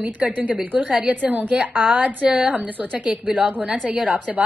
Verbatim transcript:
उम्मीद करती हूँ कि बिल्कुल खैरियत से होंगे। आज हमने सोचा कि एक व्लॉग होना चाहिए और आपसे बात